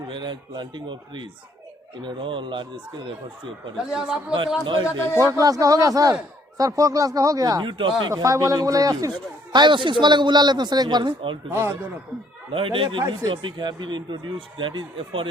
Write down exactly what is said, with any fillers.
Whereas planting of trees in a row on large scale refers to afforestation. But nowadays, four class का हो गया sir sir four class का हो गया तो फाइव वाले को बुला या सिक्स फाइव और सिक्स वाले को बुला लेते हैं सर एक बार में. Nowadays a new topic have been introduced, that is afforestation.